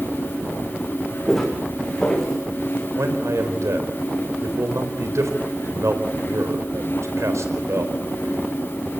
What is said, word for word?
When I am dead, it will not be difficult to melt the earth and to cast the bell.